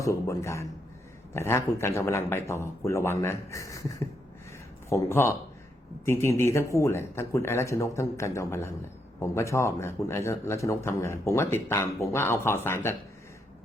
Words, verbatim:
สู่กระบวนการแต่ถ้าคุณกันจอมพลังไปต่อคุณระวังนะ ผมก็จริงๆดีทั้งคู่แหละทั้งคุณไอรัชนกทั้งกันจอมพลังแหละผมก็ชอบนะคุณไอรัชนกทำงานผมก็ติดตามผมก็เอาข่าวสารจาก